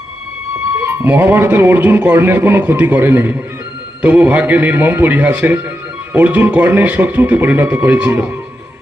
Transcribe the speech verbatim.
মহাভারতের অর্জুন কর্ণের কোনো ক্ষতি করেনি, তবু ভাগ্যে নির্মম পরিহাসে অর্জুন কর্ণের শত্রুতে পরিণত করেছিল।